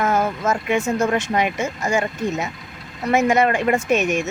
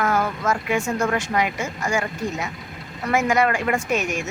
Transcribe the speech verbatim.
Workers എന്തോ പ്രശ്നമായിട്ട് അത് ഇറക്കിയില്ല. നമ്മൾ ഇന്നലെ അവിടെ ഇവിടെ സ്റ്റേ ചെയ്ത്